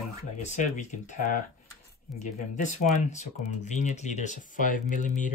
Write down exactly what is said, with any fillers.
And like I said, we can tap and give him this one. So conveniently, there's a five millimeter